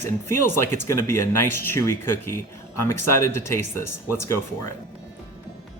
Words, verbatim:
and feels like it's going to be a nice chewy cookie. I'm excited to taste this. Let's go for it.